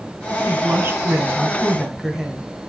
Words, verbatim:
He blushed red and threw back her head.